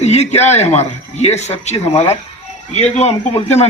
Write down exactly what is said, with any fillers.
ये क्या है हमारा, ये सब चीज हमारा, ये जो हमको बोलते हैं ना